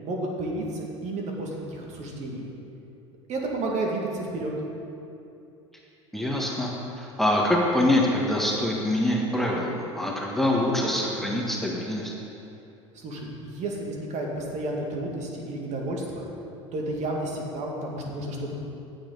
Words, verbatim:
могут появиться именно после таких обсуждений. Это помогает двигаться вперед. Ясно. А как понять, когда стоит менять правила, а когда лучше сохранить стабильность? Слушай, если возникают постоянные трудности или недовольство, то это явный сигнал к тому, что нужно что-то